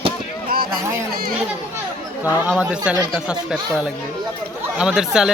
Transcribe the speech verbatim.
আমাদের চ্যানেলটা সাবস্ক্রাইব করা লাগবে। আমাদের চ্যানেল